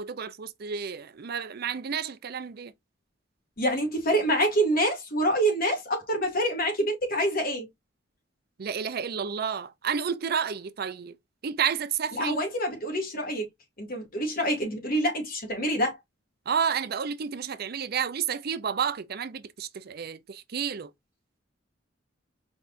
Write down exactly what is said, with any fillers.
وتقعد في وسط ما, ما عندناش الكلام ده. يعني انت فارق معاكي الناس ورأي الناس اكتر ما فارق معاكي بنتك عايزه ايه؟ لا اله الا الله، انا قلت رأيي. طيب انت عايزه تسافري؟ لا هو انت ما بتقوليش رأيك، انت ما بتقوليش رأيك، انت بتقولي لا انت مش هتعملي ده. اه انا بقول لك انت مش هتعملي ده، ولسه في باباكي كمان بدك تشتف... تحكي له.